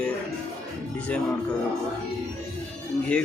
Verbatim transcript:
Design ಮಾಡ್ಕೋಬೇಕು. ಹಿಂಗೆ ಹೇಗೆ